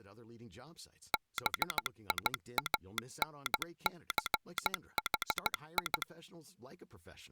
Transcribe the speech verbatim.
at other leading job sites. So if you're not looking on LinkedIn, you'll miss out on great candidates like Sandra. Start hiring professionals like a professional.